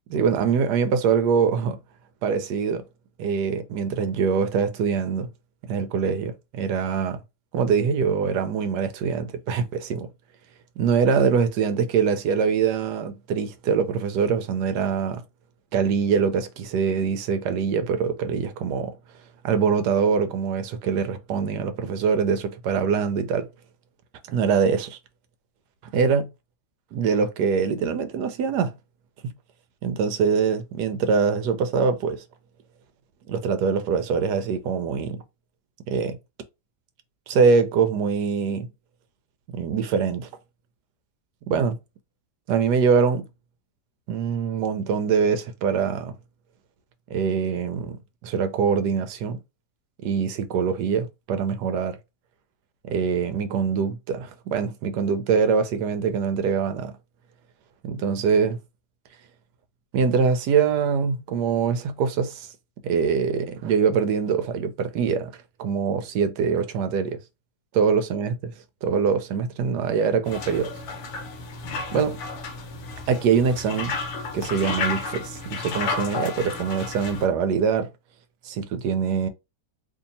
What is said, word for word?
Sí, bueno, a mí, a mí me pasó algo parecido eh, mientras yo estaba estudiando en el colegio. Era, como te dije, yo era muy mal estudiante, pésimo. No era de los estudiantes que le hacía la vida triste a los profesores, o sea, no era calilla, lo que aquí se dice calilla, pero calilla es como alborotador, como esos que le responden a los profesores, de esos que para hablando y tal. No era de esos. Era de los que literalmente no hacía nada. Entonces, mientras eso pasaba, pues los tratos de los profesores así como muy eh, secos, muy, muy diferentes. Bueno, a mí me llevaron un montón de veces para eh, eso era coordinación y psicología para mejorar eh, mi conducta. Bueno, mi conducta era básicamente que no entregaba nada. Entonces, mientras hacía como esas cosas, eh, yo iba perdiendo, o sea, yo perdía como siete, ocho materias todos los semestres. Todos los semestres, no, ya era como periodos. Bueno, aquí hay un examen que se llama el ICFES. No sé cómo se llama, pero es como un examen para validar si tú tienes